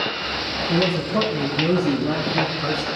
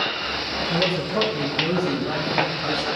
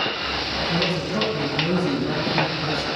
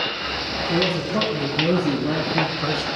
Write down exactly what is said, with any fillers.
It was a totally bluesy, not